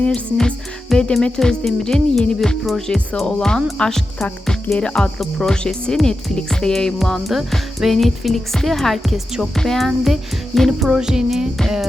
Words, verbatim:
Ve Demet Özdemir'in yeni bir projesi olan Aşk Taktikleri adlı projesi Netflix'te yayımlandı ve Netflix'te herkes çok beğendi. Yeni projeni e,